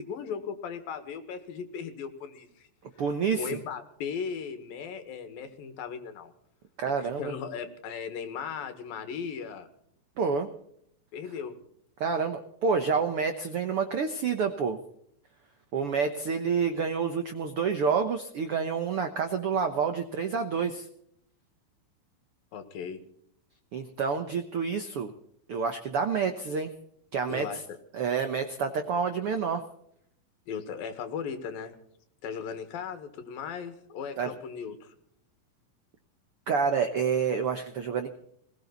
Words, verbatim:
segundo jogo que eu parei pra ver, o P S G perdeu pro Nice. Pro Nice? O Mbappé, Messi não tava ainda não. Caramba. É, é, Neymar, Di Maria. Pô. Perdeu. Caramba. Pô, já o Metz vem numa crescida, pô. O Metz, ele ganhou os últimos dois jogos e ganhou um na casa do Laval de três a dois. Ok. Então, dito isso, eu acho que dá Metz, hein? Que a Metz, é, Metz tá até com a odd menor. Eu, é favorita, né? Tá jogando em casa e tudo mais? Ou é tá. campo neutro? Cara, é, eu acho que tá jogando em...